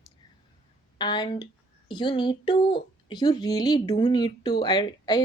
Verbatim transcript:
and you need to you really do need to i i